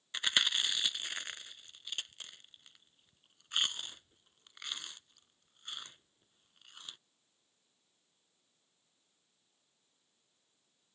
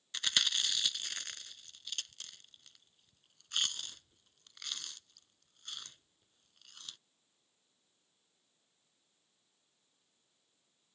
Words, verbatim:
(no speech)